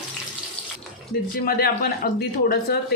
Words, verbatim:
मिरचीमध्ये आपण अगदी थोडंसं